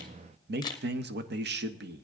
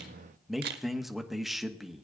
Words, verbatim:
Make things what they should be.